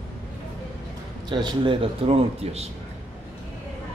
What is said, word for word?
제가 실내에다 드론을 띄웠습니다.